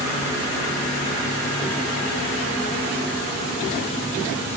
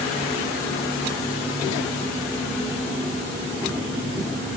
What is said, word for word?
(no speech)